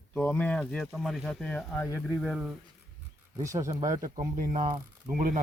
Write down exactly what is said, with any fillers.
તો અમે જે તમારી સાથે આ એગ્રીવેલ રિસર્ચ એન્ડ બાયોટેક કંપનીના ડુંગળીના